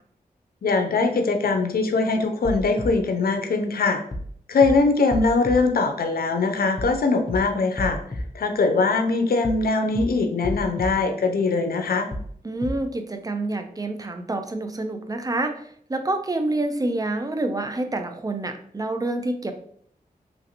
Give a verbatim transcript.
อยากได้กิจกรรมที่ช่วยให้ทุกคนได้คุยกันมากขึ้นค่ะเคยเล่นเกมเล่าเรื่องต่อกันแล้วนะคะก็สนุกมากเลยค่ะถ้าเกิดว่ามีเกมแนวนี้อีกแนะนำได้ก็ดีเลยนะคะอืมกิจกรรมอย่างเกมถามตอบสนุกๆนะคะแล้วก็เกมเรียนเสียงหรือว่าให้แต่ละคนน่ะเล่าเรื่องที่เก็บ